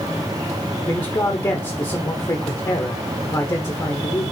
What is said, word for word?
We must guard against the somewhat frequent error of identifying the weak